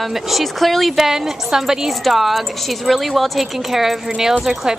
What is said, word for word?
Um, she's clearly been somebody's dog. She's really well taken care of. Her nails are clipped.